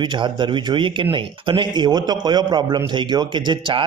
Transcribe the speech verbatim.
હાથ ધરવી જોઈએ કે નહીં, અને એવો તો કયો પ્રોબ્લેમ થઈ ગયો કે જે ચાર